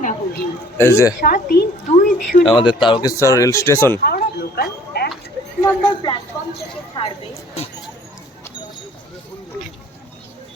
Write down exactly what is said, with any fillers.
এই যে আমাদের তারকেশ্বর রেল স্টেশন।